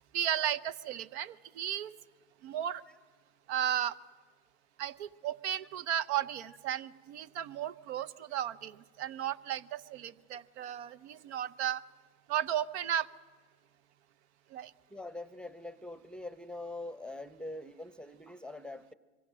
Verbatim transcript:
be a, like a celeb, and he is more uh, I think open to the audience, and he is the more close to the audience, and not like the celeb that uh, he is not the not the open up like. Yeah, definitely, like totally, and you know, and uh, even celebrities are adapting.